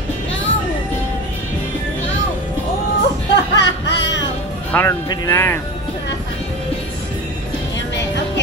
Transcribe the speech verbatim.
No. No. Oh. one hundred fifty-nine.